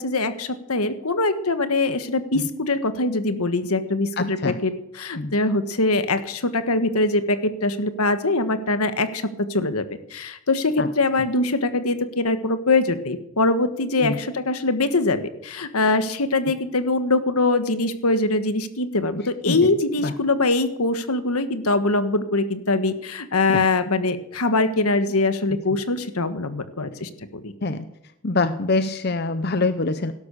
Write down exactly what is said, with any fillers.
যে এক সপ্তাহের কোন একটা মানে সেটা হুম। বিস্কুটের কথাই যদি বলি যে একটা বিস্কুটের আচ্ছা। প্যাকেট হুম। দেওয়া হচ্ছে একশো টাকা র ভিতরে যে প্যাকেটটা আসলে পাওয়া যায় আমার টানা এক সপ্তাহ চলে যাবে। তো সেক্ষেত্রে আচ্ছা। আমার দুইশ টাকা দিয়ে তো কেনার কোন প্রয়োজন নেই। পরবর্তী যে হুম। একশো টাকা আসলে বেঁচে যাবে আ সেটা দিয়ে কিন্তু আমি অন্য কোন জিনিস প্রয়োজনীয় জিনিস কিনতে পারব। তো এই কিনতে বাহ! জিনিসগুলো বা এই কৌশলগুলোই কিন্তু অবলম্বন করে কিন্তু আমি আ বাহ! মানে খাবার কেনার যে আসলে আচ্ছা। কৌশল সেটা অবলম্বন করার চেষ্টা করি। হ্যাঁ, বাহ! বেশ আ ভালোই বলেছেন।